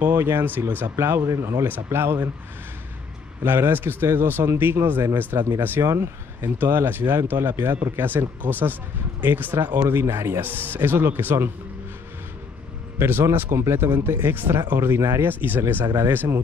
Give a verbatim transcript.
apoyan, si les aplauden o no les aplauden. La verdad es que ustedes dos son dignos de nuestra admiración en toda la ciudad, en toda la Piedad, porque hacen cosas extraordinarias. Eso es lo que son. Personas completamente extraordinarias y se les agradece mucho.